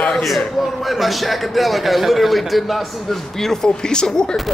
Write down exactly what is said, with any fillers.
out here. I was so blown away by Shaqadelic. I literally did not see this beautiful piece of work.